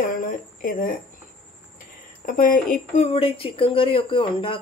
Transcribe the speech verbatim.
ആണ് ഇത്. അപ്പോൾ ഇപ്പോൾ ഇവിടെ ചിക്കൻ കറിയൊക്കെ ഉണ്ടാക്കും.